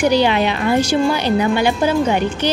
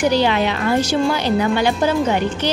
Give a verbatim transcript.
ചെറിയായ ആയിഷുമ്മ എന്ന മലപ്പുറംകാരി